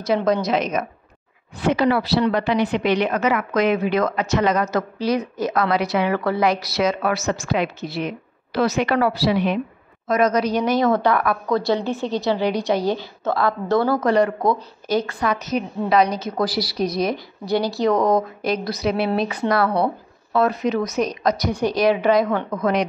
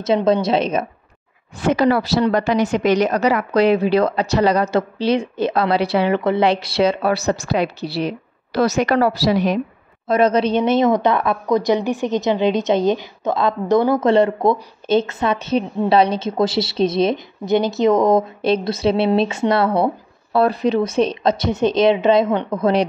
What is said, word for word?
Kitchen बन जाएगा। Second option बताने से पहले अगर आपको ये वीडियो अच्छा लगा तो प्लीज़ हमारे चैनल को लाइक, शेयर और सब्सक्राइब कीजिए। तो सेकंड ऑप्शन है, और अगर ये नहीं होता, आपको जल्दी से किचन रेडी चाहिए, तो आप दोनों कलर को एक साथ ही डालने की कोशिश कीजिए, यानी कि वो एक दूसरे में मिक्स ना हो, और फिर उसे अच्छे से एयर ड्राई हो, होने